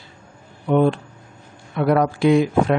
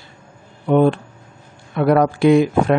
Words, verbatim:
और अगर आपके फ्रेंड